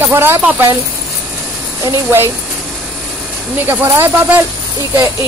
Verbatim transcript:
que fuera de papel. Anyway, ni que fuera de papel y que... Y